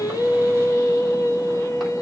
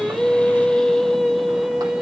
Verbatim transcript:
(no speech)